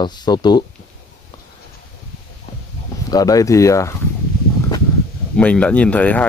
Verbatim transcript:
Sotu. Ở đây thì mình đã nhìn thấy hai